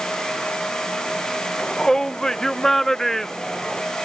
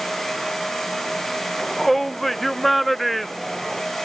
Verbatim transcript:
Oh, the humanities!